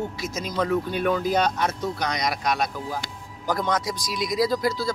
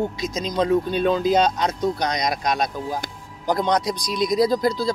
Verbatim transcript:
कितनी मलूक नहीं लौंडिया। और तू कहाँ यार काला कौआ, वके माथे पे सी लिख दिया जो फिर तुझे